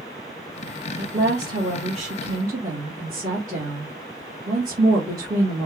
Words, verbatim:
At last, however, she came to them and sat down once more between them